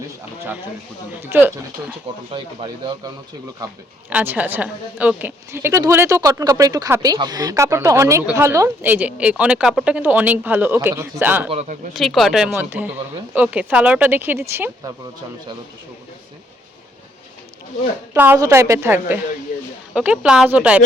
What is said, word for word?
আমি চারচল্লিশ পর্যন্ত চারচল্লিশ হচ্ছে কটনটা একটু বাড়িয়ে দেওয়ার কারণ হচ্ছে এগুলো খাবে। আচ্ছা আচ্ছা ওকে, একটু ধুলে তো কটন কাপড় একটু খাবে, কাপড়টা অনেক ভালো, এই যে অনেক কাপড়টা কিন্তু অনেক ভালো। ওকে থ্রি কোয়ার্টারের মধ্যে। ওকে সালোয়ারটা দেখিয়ে দিচ্ছি, তারপর হচ্ছে আমি সালোয়ারটা শো করতেছি, প্লাজো টাইপের থাকবে। ওকে প্লাজো টাইপ